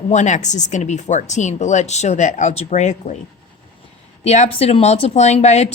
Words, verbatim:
one x is going to be fourteen, but let's show that algebraically. The opposite of multiplying by a